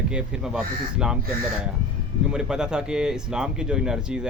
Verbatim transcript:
कि फिर मैं वापस इस्लाम के अंदर आया, क्योंकि मुझे पता था कि इस्लाम की जो एनर्जीज़